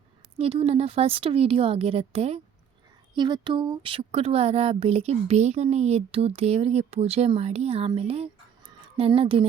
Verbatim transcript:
ಇದು ನನ್ನ first video ಆಗಿರುತ್ತೆ. ಇವತ್ತು ಶುಕ್ರವಾರ ಬೆಳಗ್ಗೆ ಬೇಗನೆ ಎದ್ದು ದೇವರಿಗೆ ಪೂಜೆ ಮಾಡಿ ಆಮೇಲೆ ನನ್ನ ದಿನ